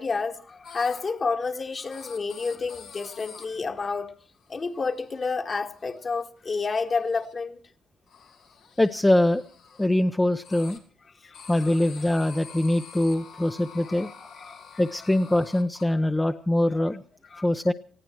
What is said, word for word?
Yes, has the conversations made you think differently about any particular aspects of A I development? It's uh, reinforced uh, my belief that, that we need to proceed with uh, extreme cautions and a lot more uh, foresight.